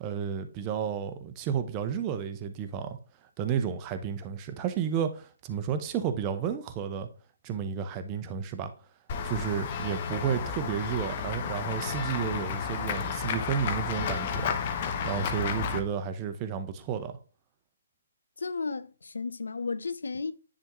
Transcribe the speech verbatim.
呃比较气候比较热的一些地方的那种海滨城市，它是一个怎么说气候比较温和的这么一个海滨城市吧，就是也不会特别热，然后然后四季又有一些这种四季分明的这种感觉，然后所以我就觉得还是非常不错的。这么神奇吗？我之前